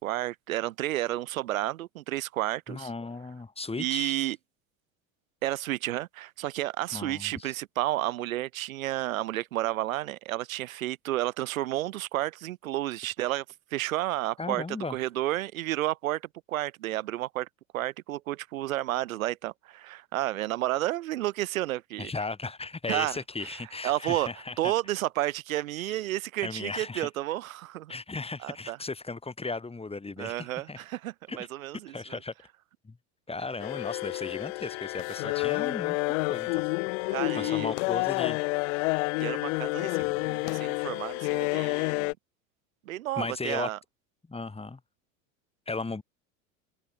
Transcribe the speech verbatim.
quartos. Eram três, era um sobrado com três quartos. Não. Switch? E era suíte, aham. Só que a, a suíte Nossa. principal, a mulher tinha. A mulher que morava lá, né? Ela tinha feito. Ela transformou um dos quartos em closet. Daí ela fechou a, a porta do Caramba. corredor e virou a porta pro quarto. Daí abriu uma porta pro quarto e colocou, tipo, os armários lá e tal. Ah, minha namorada enlouqueceu, né? Porque. Já, é esse Ah, aqui. ela falou: toda essa parte aqui é minha e esse É cantinho minha. aqui é teu, tá bom? Ah, tá. Você ficando com o criado mudo ali, bem. Aham. Mais ou menos isso mesmo. Caramba, nossa, deve ser gigantesco. Esse a pessoa tinha muita coisa, então. Cara, Transformar o e, closet em. e era uma casa recém, recém-reformada, assim, bem, bem nova Mas aí até ela. a. Aham. Ela